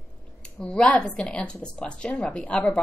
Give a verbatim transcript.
Rav is going to answer this question. Rabbi Abba